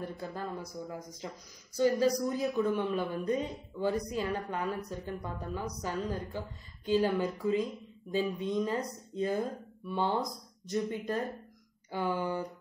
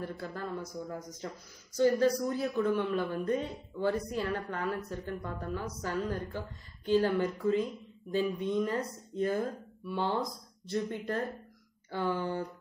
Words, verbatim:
இருக்கிறதா நம்ம solar system. So இந்த சூரிய குடும்பம்ல வந்து வரிசை என்னென்ன பிளானட்ஸ் இருக்குன்னு பார்த்தோம்னா சன் இருக்கா, கீழே மெர்க்குரி, தென் வீனஸ், எர்த், மார்ஸ், ஜூபிட்டர்,